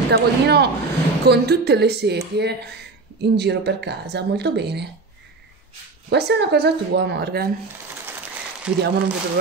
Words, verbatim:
tavolino con tutte le sedie in giro per casa, molto bene. Questa è una cosa tua, Morgan. Vediamo, non vedo